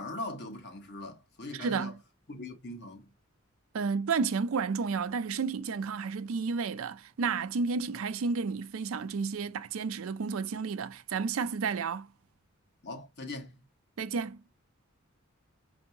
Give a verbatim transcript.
而到得不偿失了，所以还是要是的。做一个平衡。嗯，赚钱固然重要，但是身体健康还是第一位的。那今天挺开心跟你分享这些打兼职的工作经历的，咱们下次再聊，好，再见。再见。